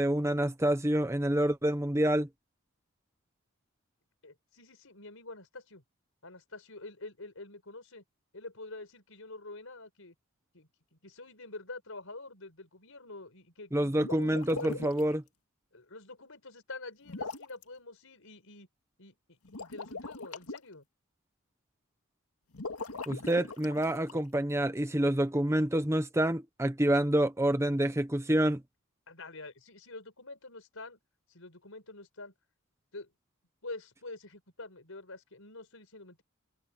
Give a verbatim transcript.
un Anastasio en el orden mundial. Eh, sí, sí, sí, mi amigo Anastasio. Anastasio, él, él, él, él me conoce. Él le podrá decir que yo no robé nada, que, que, que soy de en verdad trabajador de, del gobierno. Y que, Los documentos, por favor. Los documentos están allí en la esquina, podemos ir y, y, y, y, y te los entrego, en serio. Usted me va a acompañar y si los documentos no están, activando orden de ejecución. Dale, dale. Si, si los documentos no están, si los documentos no están, te, puedes, puedes ejecutarme. De verdad, es que no estoy diciendo mentiras.